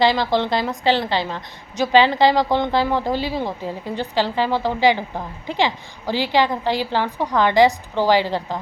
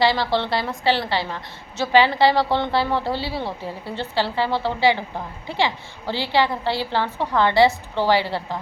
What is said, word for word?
कायमा कोलोनकाइमा स्केलेनकाइमा। जो पैरेन्काइमा कोलोनकाइमा होता है वो लिविंग होते हैं, लेकिन जो स्केलेनकाइमा होता है वो डेड होता है, ठीक है। और ये क्या करता है, ये प्लांट्स को हार्ड रेस्ट प्रोवाइड करता है।